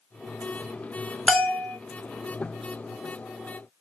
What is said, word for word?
(no speech)